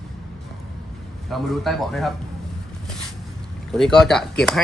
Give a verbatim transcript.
เรามาดูใต้เบาะด้วยครับตัวนี้ก็จะเก็บให้